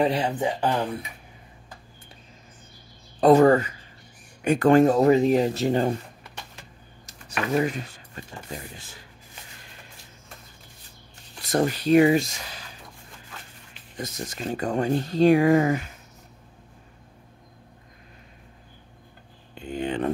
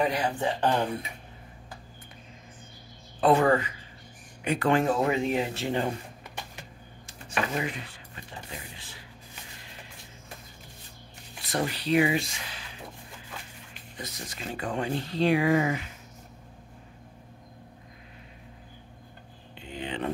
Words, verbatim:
I would have the um over it going over the edge, you know. So where did I put that? There it is. So here's this is gonna go in here.